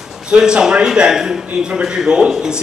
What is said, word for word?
So in summary, the anti-inflammatory role in